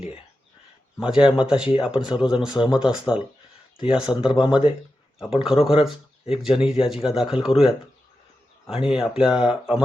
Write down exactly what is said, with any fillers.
आहे. माझ्या या मताशी आपण सर्वजण सहमत असताल तर या संदर्भामध्ये आपण खरोखरच एक जनहित याचिका दाखल करूयात आणि आपल्या